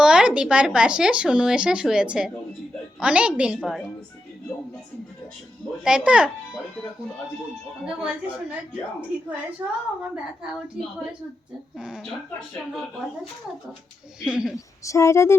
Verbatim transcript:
পর দীপার পাশে শুনু এসে শুয়েছে অনেক দিন পর, তাই তো? ওকে বলছি শুনো ঠিক হয়েছো, আমার ব্যথাও ঠিক হয়ে শুচ্ছে। সারাদিন